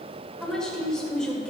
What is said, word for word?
How much do you suppose you'll get?